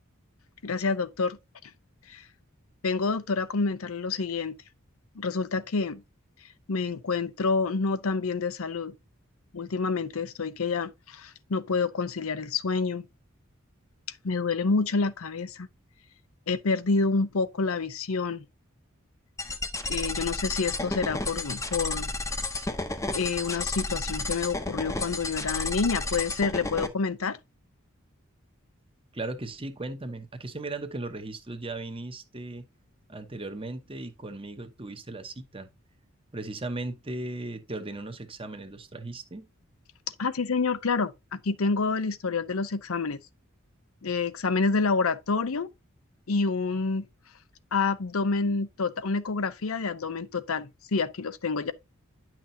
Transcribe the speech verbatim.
Gracias, doctor. Vengo, doctor, a comentarle lo siguiente. Resulta que me encuentro no tan bien de salud. Últimamente estoy que ya no puedo conciliar el sueño, me duele mucho la cabeza, he perdido un poco la visión. Eh, yo no sé si esto será por, por eh, una situación que me ocurrió cuando yo era niña. ¿Puede ser? ¿Le puedo comentar? Claro que sí, cuéntame. Aquí estoy mirando que en los registros ya viniste anteriormente y conmigo tuviste la cita. Precisamente te ordené unos exámenes, ¿los trajiste? Ah, sí, señor, claro. Aquí tengo el historial de los exámenes. Eh, exámenes de laboratorio y un abdomen total, una ecografía de abdomen total. Sí, aquí los tengo ya.